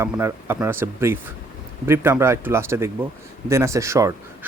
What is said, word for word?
আপনার আপনার আছে ব্রিফ, ব্রিফটা আমরা একটু লাস্টে দেখব। দেন আছে শর্ট,